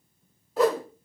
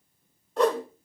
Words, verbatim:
(no speech)